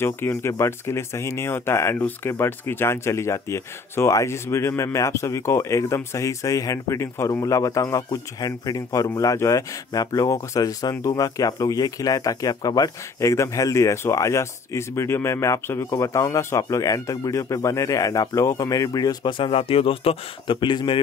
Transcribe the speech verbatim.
जो कि उनके बर्ड्स के लिए सही नहीं होता एंड उसके बर्ड्स की जान चली जाती है। सो आज इस वीडियो में मैं आप सभी को एकदम सही सही हैंड फीडिंग फार्मूला बताऊंगा। कुछ हैंड फीडिंग फार्मूला जो है मैं आप लोगों को सजेशन दूंगा कि आप लोग ये खिलाएं ताकि आपका बर्ड एकदम हेल्दी रहे। सो आज इस वीडियो में मैं आप सभी को बताऊंगा। सो आप लोग एंड तक वीडियो पे बने रहे एंड आप लोगों को मेरी वीडियोस पसंद आती हो दोस्तों तो प्लीज़ मेरी